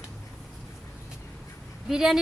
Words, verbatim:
biryani